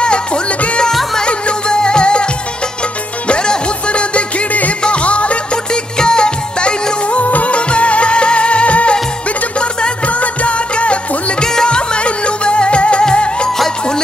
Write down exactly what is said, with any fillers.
भुल गया मैनू वे मेरे हुस्न दी खिड़ी बहार उड़के तैनू वे बिच परदेसां जाके भुल गया मैनू वे हाय भुल